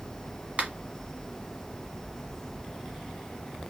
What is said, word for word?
(no speech)